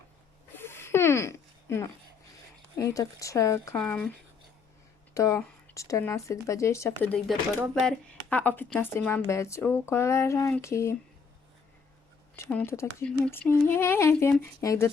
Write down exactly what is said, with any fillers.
Hmm, no. I tak czekam do czternastej dwadzieścia, wtedy idę po rower, a o piętnastej mam być u koleżanki. Czemu to tak dziwnie brzmi? Nie wiem. Jak do